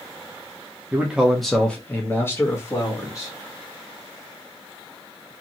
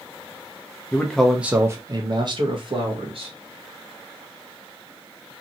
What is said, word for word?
He would call himself a master of flowers.